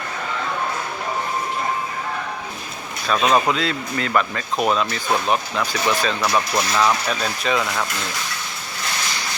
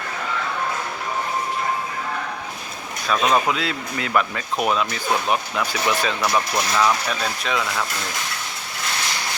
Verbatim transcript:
ครับสำหรับคนที่มีบัตรแมคโครนะมีส่วนลดนะ สิบเปอร์เซ็นต์ สำหรับส่วนน้ำแอดเวนเจอร์นะครับนี่